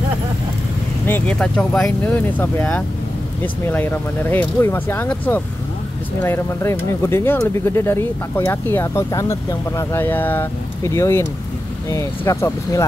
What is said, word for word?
Nih kita cobain dulu nih sob ya. Bismillahirrahmanirrahim. Wih masih anget sob. Bismillahirrahmanirrahim. Nih gedenya lebih gede dari takoyaki ya, atau canet yang pernah saya videoin. Nih sikat sob, bismillah.